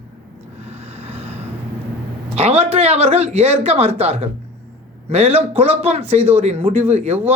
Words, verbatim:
அவற்றை அவர்கள் ஏற்க மறுத்தார்கள். மேலும் குழப்பம் செய்தோரின் முடிவு எவ்வாறு